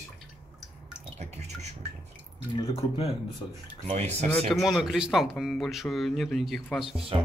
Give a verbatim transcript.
Вот таких чуть-чуть. Ну это крупная достаточно. Но их совсем. Но это монокристалл, там больше нету никаких фаз. Все.